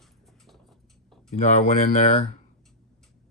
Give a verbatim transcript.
You know, I went in there